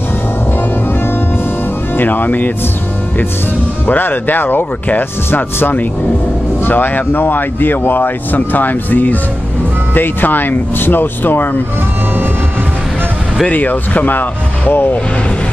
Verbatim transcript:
You know, I mean, it's it's without a doubt overcast. It's not sunny, so I have no idea why sometimes these daytime snowstorm videos come out all